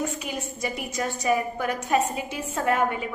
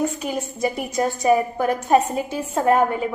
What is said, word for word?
skills ज्या टीचर्सच्या आहेत, परत फॅसिलिटीज सगळ्या अवेलेबल